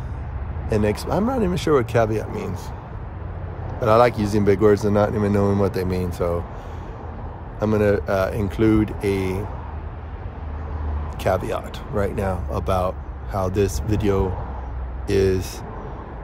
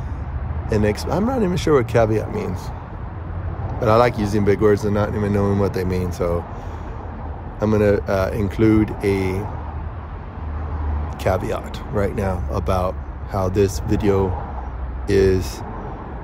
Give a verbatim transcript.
And ex I'm not even sure what caveat means. But I like using big words and not even knowing what they mean. So I'm going to uh, include a caveat right now about how this video is